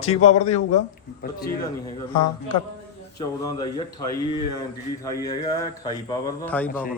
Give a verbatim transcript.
ਪੱਚੀ ਪਾਵਰ ਦੀ ਹੋਊਗਾ ਪੱਚੀ ਦਾ ਨਹੀਂ ਹੈਗਾ ਹਾਂ ਚੌਦਾਂ ਦਾ ਹੀ ਆ ਅਠਾਈ ਜਿਹੜੀ ਅਠਾਈ ਹੈਗਾ ਅਠਾਈ ਪਾਵਰ ਦਾ ਅਠਾਈ ਪਾਵਰ